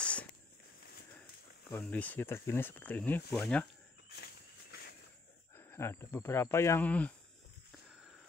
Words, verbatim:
Kondisi terkini seperti ini buahnya. Ada beberapa yang